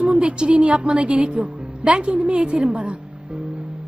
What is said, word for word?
Bekçiliğini yapmana gerek yok. Ben kendime yeterim Baran.